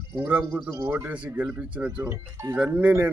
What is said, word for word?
ఉంగరం గుర్తుకు ఓటేసి గెలిపించినచో ఇవన్నీ నేను